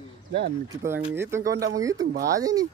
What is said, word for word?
Dan kita yang menghitung, kalau tidak menghitung banyak nih.